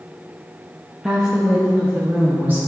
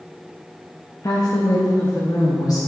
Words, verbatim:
Half the width of the room was